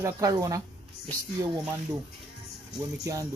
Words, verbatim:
The corona, there's still a woman do what we can do.